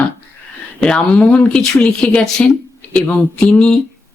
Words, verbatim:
রামমোহন কিছু লিখে গেছেন এবং তিনি